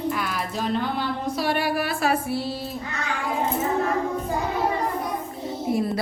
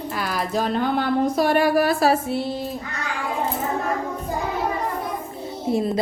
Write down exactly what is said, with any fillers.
आ जन्म मु सरग शशि